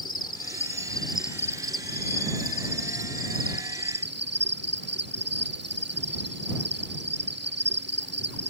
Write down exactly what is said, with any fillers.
(no speech)